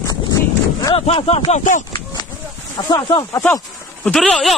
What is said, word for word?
Ayo, pas, pas, pas, pas. Asal, asal, asal. Mundur yuk, yuk.